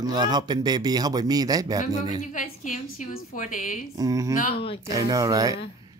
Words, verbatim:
ตอนเขาเป็นเบบีเขาบ่มีได้แบบนี้ Remember when you guys came she was four days อือฮึ I know right